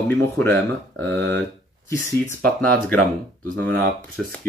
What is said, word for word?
Mimochodem, tisíc patnáct gramů, to znamená přes